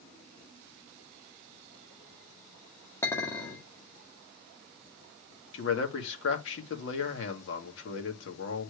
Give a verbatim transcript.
She read every scrap she could lay her hands on which related to world